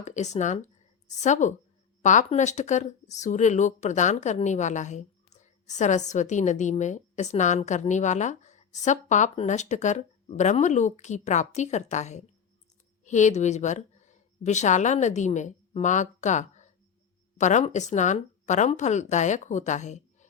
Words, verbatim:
स्नान सब पाप नष्ट कर सूर्य लोक प्रदान करने वाला है। सरस्वती नदी में स्नान करने वाला सब पाप नष्ट कर ब्रह्मलोक की प्राप्ति करता है। हे द्विजवर, विशाला नदी में माघ का परम स्नान परम फलदायक होता है,